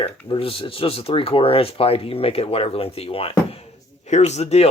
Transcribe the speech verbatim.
They're just, it's just a three quarter inch pipe. You can make it whatever length that you want. Here's the deal.